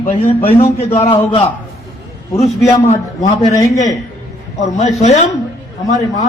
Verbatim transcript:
बहनों के द्वारा होगा। पुरुष भी हम वहाँ पे रहेंगे और मैं स्वयं हमारे